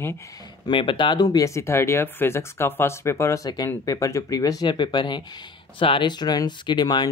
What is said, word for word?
हैं। मैं बता दूं बीएससी थर्ड ईयर फिजिक्स का फर्स्ट पेपर और सेकंड पेपर जो प्रीवियस ईयर पेपर हैं सारे स्टूडेंट्स की डिमांड